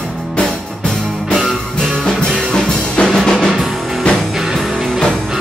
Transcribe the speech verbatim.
(no speech)